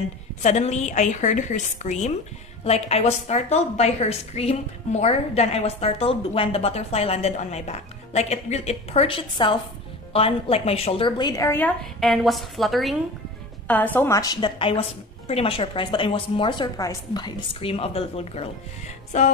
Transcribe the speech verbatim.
Suddenly, I heard her scream. Like, I was startled by her scream more than I was startled when the butterfly landed on my back. Like, it it perched itself on, like, my shoulder blade area and was fluttering uh, so much that I was pretty much surprised, but I was more surprised by the scream of the little girl. So